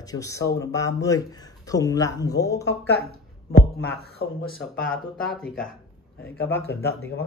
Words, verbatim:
chiều sâu là ba mươi, thùng lạm gỗ góc cạnh, mộc mạc, không có spa tốt tát gì cả. Đấy, các bác cẩn thận thì các bác